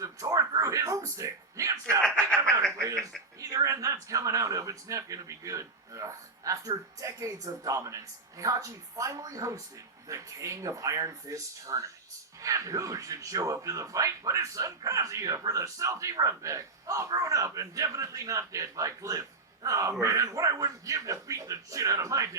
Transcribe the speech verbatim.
tore through his boomstick. You can't stop thinking about it, Liz. Either end that's coming out of, it's not gonna be good. Ugh. After decades of dominance, Heihachi finally hosted the King of Iron Fist tournament. And who should show up to the fight but his son Kazuya for the salty runback, all grown up and definitely not dead by Cliff. Oh man, what I wouldn't give to beat the shit out of my dad.